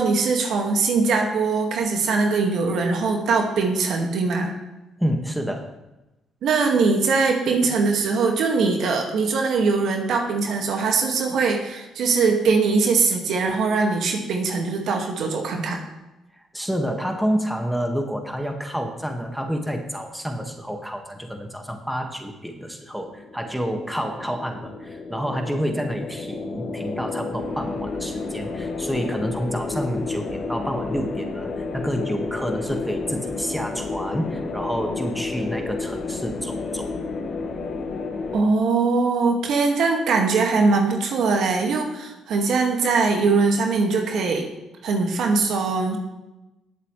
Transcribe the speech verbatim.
你是从新加坡开始上那个游轮，然后到槟城，对吗？嗯，是的。那你在槟城的时候，就你的你坐那个游轮到槟城的时候，他是不是会就是给你一些时间，然后让你去槟城，就是到处走走看看？是的，他通常呢，如果他要靠站呢，他会在早上的时候靠站，就可能早上八九点的时候，他就靠靠岸了，然后他就会在那里停停到差不多傍晚的时间，所以可能从早上九点到傍晚六点呢，那个游客呢是可以自己下船，然后就去那个城市走走。哦，OK，这样感觉还蛮不错的嘞，又很像在游轮上面，你就可以很放松。